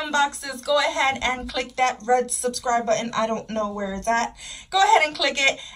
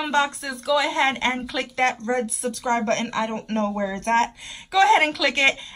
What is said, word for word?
boxes, go ahead and click that red subscribe button. I don't know where it's at. Go ahead and click it